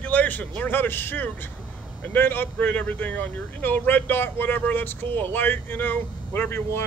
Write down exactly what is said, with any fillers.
Learn how to shoot, and then upgrade everything on your, you know, red dot, whatever, that's cool, a light, you know, whatever you want.